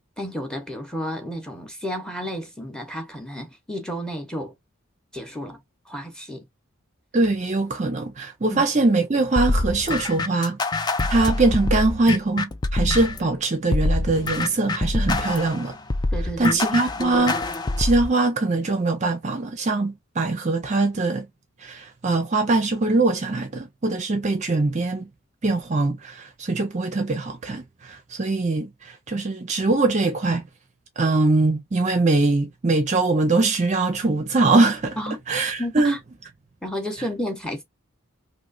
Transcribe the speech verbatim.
但有的比如说那种鲜花类型的，它可能一周内就结束了花期。对，也有可能。我发嗯。现玫瑰花和绣球花，它变成干花以后，还是保持的原来的颜色，还是很漂亮的。对对对。但其他花，其他花可能就没有办法了。像百合，它的呃花瓣是会落下来的，或者是被卷边变黄，所以就不会特别好看。所以就是植物这一块，嗯，因为每每周我们都需要除草，啊，然后就顺便采